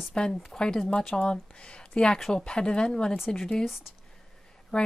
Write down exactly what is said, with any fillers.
spend quite as much on the actual pet event when it's introduced.